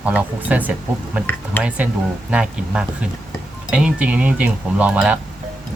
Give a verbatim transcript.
พอเราคลุกเส้นเสร็จปุ๊บมันทำให้เส้นดูน่ากินมากขึ้นไอ้จริงๆจริงๆผมลองมาแล้ว